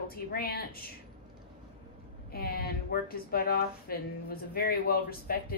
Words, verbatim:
Ranch and worked his butt off and was a very well respected